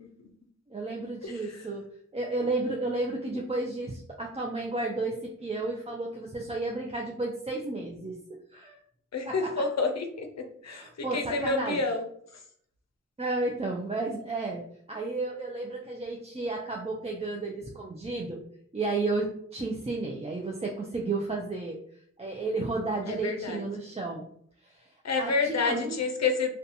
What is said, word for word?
Eu lembro disso. Eu, eu lembro, eu lembro que depois disso a tua mãe guardou esse peão e falou que você só ia brincar depois de seis meses. Foi. Fiquei sem meu peão. Ah, então, mas é. Aí eu, eu lembro que a gente acabou pegando ele escondido e aí eu te ensinei. Aí você conseguiu fazer é, ele rodar direitinho é no chão. É verdade, tinha esquecido.